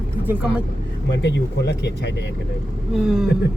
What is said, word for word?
จริงๆก็ไม่เหมือนกับอยู่คนละเขตชายแดนกันเลยอืม